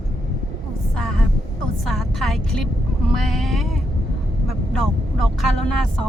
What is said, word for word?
อุตส่าห์อุตส่าห์ถ่ายคลิปแม้แบบดอกดอกคาโรนาสอง